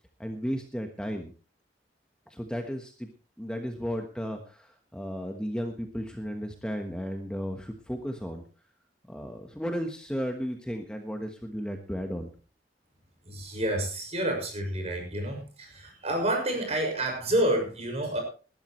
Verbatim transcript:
and waste their time. So that is the that is what uh, uh, the young people should understand and uh, should focus on. Uh, so what else uh, do you think, and what else would you like to add on? Yes, you're absolutely right. You know, uh, one thing I observed, you know,